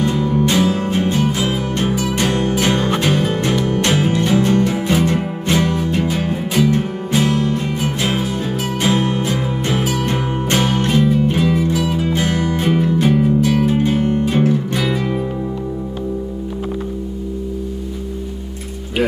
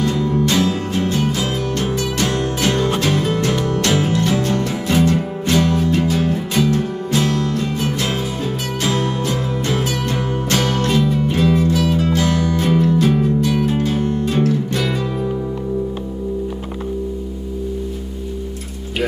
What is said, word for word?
(no speech)